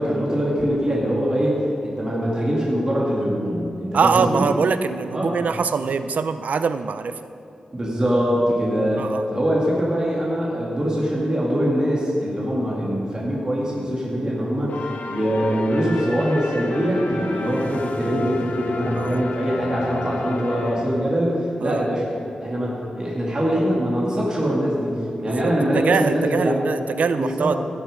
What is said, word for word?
النقطة اللي أنا باتكلم فيها اللي هو بقى إيه، أنت ما ما تهاجمش لمجرد الهجوم، أنت اه اه لازم ما هو بقول لك ان الهجوم هنا آه، حصل ليه بسبب عدم المعرفة. بالضبط اه كده. اه هو الفكرة بقى إيه، أنا دور السوشيال ميديا أو دور الناس اللي هم اللي فاهمين كويس في السوشيال ميديا إن هم ي يدرسوا الظواهر السلبية، اللي هو فكرة الترند، فكرة إن أنا باتكلم اه في أي حاجة عشان أطلع ترند وأثير جدل، لأ يا اه باشا، إحنا ما إحنا نحاول إن إحنا ما ننساقش ورا الناس دي، يعني أنا بالظبط، لمّا ألاقي تجاهل مثلًا نازل تجاهل النا- تجاهل المحتوى ده.